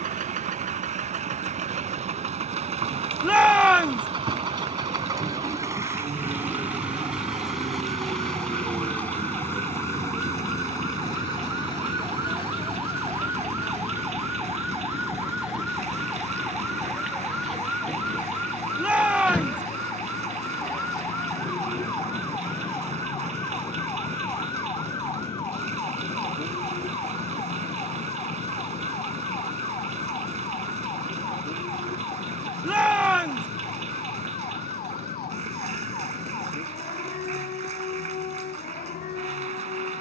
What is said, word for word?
Lines!